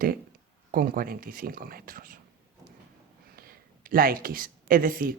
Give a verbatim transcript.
T con cuarenta y cinco metros. La X, es decir,